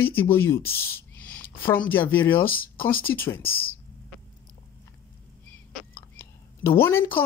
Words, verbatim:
Igbo youths from their various constituents. The warning